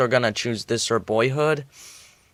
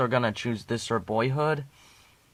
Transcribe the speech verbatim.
are gonna choose this or Boyhood.